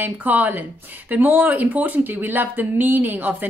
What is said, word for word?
name Carlin. But more importantly, we love the meaning of the